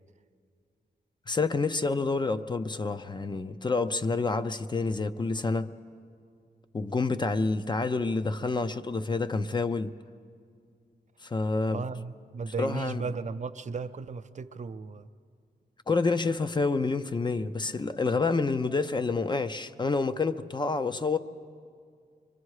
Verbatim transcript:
بس انا كان نفسي ياخدوا دوري الابطال بصراحه، يعني طلعوا بسيناريو عبثي تاني زي كل سنه. والجون بتاع التعادل اللي دخلنا على الشوط الاضافي ده كان فاول. ف اه ما تضايقنيش بقى، بصراحه ده انا الماتش ده كل ما افتكره. الكرة دي انا شايفها فاول مليون في المية، بس ال- الغباء من المدافع اللي موقعش. انا لو مكانه كنت هقع واصوت.